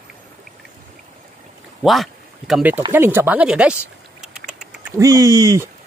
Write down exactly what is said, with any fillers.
Wah, ikan betoknya lincah banget ya guys. Wih,